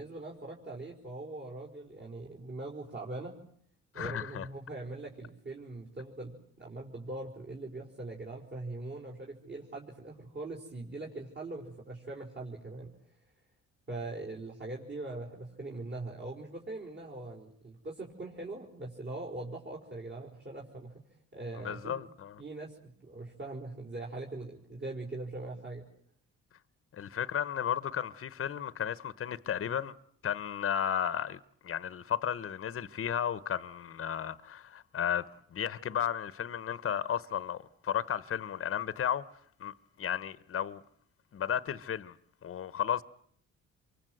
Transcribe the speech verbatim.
بالنسبه اللي انا اتفرجت عليه فهو راجل يعني دماغه تعبانه. لدرجه ان هو يعمل لك الفيلم تفضل عمال بتدور طب ايه اللي بيحصل يا جدعان فهمونا مش عارف ايه لحد في الاخر خالص يدي لك الحل وما تبقاش فاهم الحل كمان. فالحاجات دي ب- بتخانق منها او مش بتخانق منها، هو القصه بتكون حلوه بس اللي هو وضحوا اكتر يا جدعان عشان افهم. آه، في بالظبط آه. في ناس بتبقى مش فاهمه زي حالة الغبي كده مش فاهم اي حاجه. الفكرة ان برضو كان في فيلم كان اسمه تينت تقريبا، كان آه، يعني الفترة اللي نزل فيها، وكان آه، آه، بيحكي بقى عن الفيلم ان انت اصلا لو اتفرجت على الفيلم والاعلان بتاعه، م- يعني لو بدأت الفيلم وخلاص